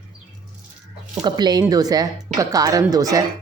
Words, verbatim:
ఒక ప్లెయిన్ దోశ, ఒక కారం దోశ,